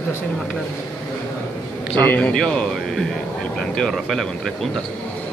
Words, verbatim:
¿Se entendió eh, el planteo de Rafaela con tres puntas?